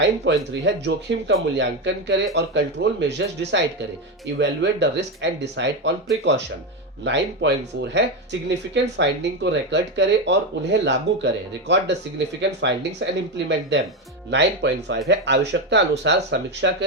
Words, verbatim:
Nine point three है जोखिम का मूल्यांकन करे और कंट्रोल मेजर्स डिसाइड करे, evaluate the risk and decide on precaution. Nine point four है सिग्निफिकेंट फाइंडिंग को रिकॉर्ड करे और उन्हें लागू करे, record the significant findings and implement them. Nine point five है आवश्यकता अनुसार समीक्षा करे